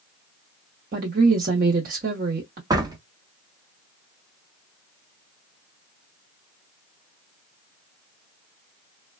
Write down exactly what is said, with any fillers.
By degrees I made a discovery.